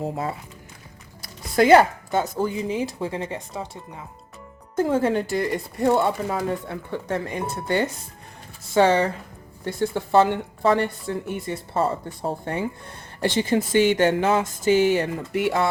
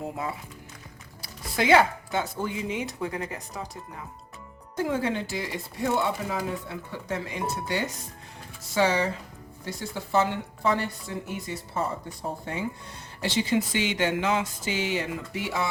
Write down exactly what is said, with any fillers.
warm up. So yeah, that's all you need. We're going to get started now. The thing we're going to do is peel our bananas and put them into this. So this is the fun, funnest and easiest part of this whole thing. As you can see, they're nasty and beat up.